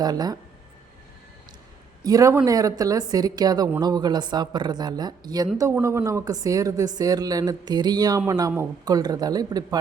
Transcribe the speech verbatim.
அதால் இரவு நேரத்தில் செரிக்காத உணவுகளை சாப்பிட்றதால எந்த உணவு நமக்கு சேருது சேரலைன்னு தெரியாமல் நாம் உட்கொள்கிறதால இப்படி ப